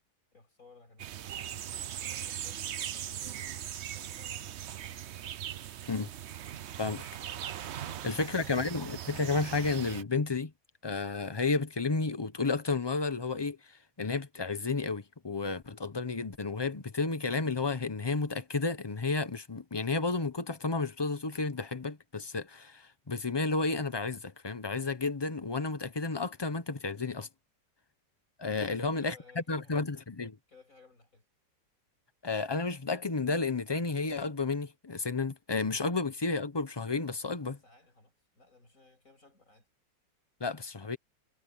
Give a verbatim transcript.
Yoksa orada kadar. مم. فاهم. الفكرة كمان الفكرة كمان حاجة ان البنت دي آه هي بتكلمني وبتقول لي اكتر من مرة اللي هو ايه، ان هي بتعزني قوي وبتقدرني جدا، وهي بترمي كلام اللي هو ان هي متأكدة ان هي مش، يعني هي برضه من كتر احترامها مش بتقدر تقول كلمة بحبك، بس بترميها اللي هو ايه، انا بعزك، فاهم، بعزك جدا وانا متأكدة ان اكتر ما انت بتعزني اصلا. آه اللي هو من الاخر بحبك كده اكتر ما انت بتحبني. كده في حاجة من ناحيتي. آه، انا مش متاكد من ده لان تاني هي اكبر مني سنا، آه، مش اكبر بكتير، هي اكبر بشهرين بس اكبر. بس عادي خلاص، لا ده مش كده، مش اكبر عادي. لا بس شهرين.